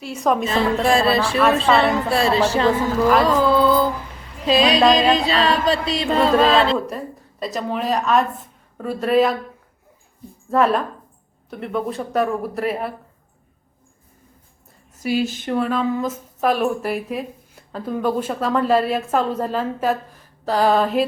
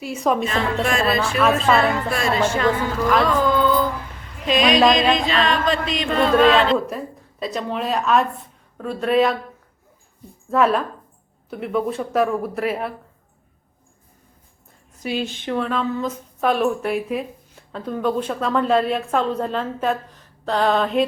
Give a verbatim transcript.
ती स्वामी समर्थ सर्वांना आज पारायणचा सहावा दिवस आज मंदारयाग आणि रुद्रयाग होते, त्याच्यामुळे आज रुद्रयाग झाला. तुम्ही बघू शकता रुद्रयाग श्री शिवनाम चालू होतं इथे आणि तुम्ही बघू शकता मंदारयाग चालू झाला आणि त्यात हे